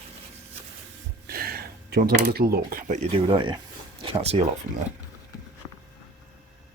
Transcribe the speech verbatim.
Do you want to have a little look? I bet you do, don't you? Can't see a lot from there.